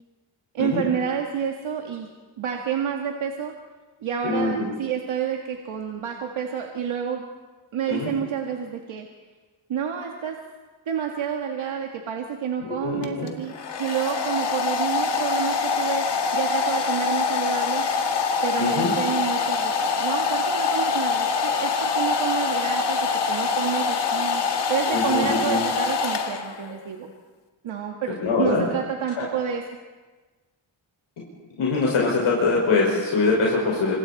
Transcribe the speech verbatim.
enfermedades y eso, y bajé más de peso, y ahora Ujú. sí estoy de que con bajo peso, y luego me dicen Ujú. muchas veces de que: "No, estás demasiado delgada, de que parece que no comes", o así. Y luego, como por los mismos problemas que tuve, ya trato de comer más saludable, pero me dicen Ujú. muchas de que: "No, aparte no comes nada, es que es que tú no comes grasas, o porque no comes así, debes de comer algo de Ujú. salado como cerdo", yo les digo: "No, pero Pues no, no se ¿verdad? trata tampoco de eso". Ujú, o sea, no se trata de, pues, subir de peso por subir de